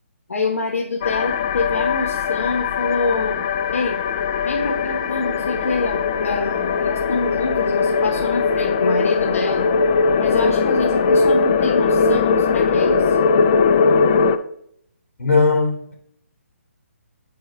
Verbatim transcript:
Aí o marido dela, que teve a noção, falou: Ei, vem pra cá, pô, não sei o que. Elas estão juntas, você passou na frente, o marido dela. Mas eu acho que às vezes a pessoa não tem noção, será que é isso? Não.